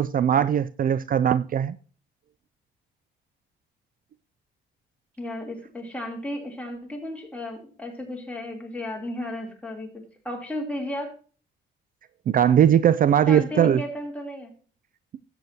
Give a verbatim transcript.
समाज या स्थल उसका नाम क्या है? यार इस शांति शांति कुंज ऐसे कुछ है, मुझे याद नहीं आ रहा इसका भी कुछ। ऑप्शंस दीजिए आप। गांधी जी का समाधि शांति स्थल निकेतन तो नहीं है?